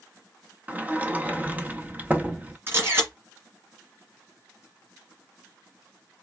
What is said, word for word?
(no speech)